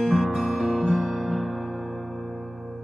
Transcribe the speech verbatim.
(no speech)